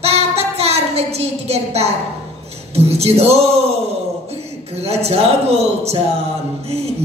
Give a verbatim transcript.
Papa Carlo Jitiger Bar. Burkino, Krachan Wolchan.